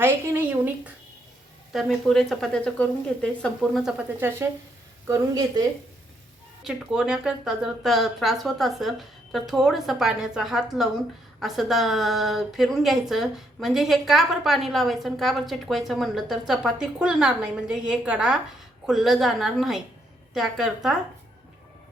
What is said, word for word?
आहे की नाही युनिक. तर मी पुरे चपात्याचं करून घेते, संपूर्ण चपात्याचे असे करून घेते. चिटकवण्याकरता जर त त्रास होत असेल तर थोडंसं पाण्याचा हात लावून असं दा फिरून घ्यायचं. म्हणजे हे का बरं पाणी लावायचं आणि का बरं चिटकवायचं म्हणलं तर चपाती खुलणार नाही, म्हणजे हे कडा खुललं जाणार नाही. त्याकरता